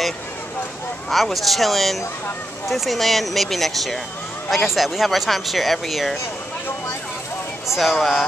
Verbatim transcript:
I was chilling. Disneyland, maybe next year. Like I said, we have our timeshare every year. So, uh...